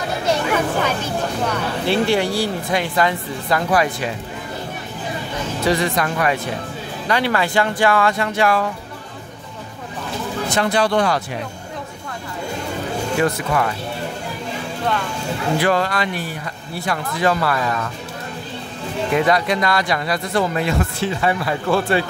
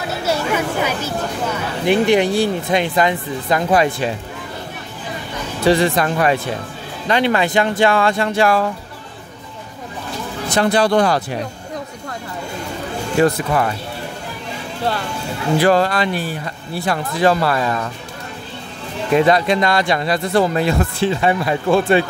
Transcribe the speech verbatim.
零点一块是台币几块？零点一你乘以三十，三块钱，就是三块钱。那你买香蕉啊，香蕉，香蕉多少钱？六十块台币。六十块。对。你就按你你想吃就买啊。给大跟大家讲一下，这是我们有史以来买过最贵。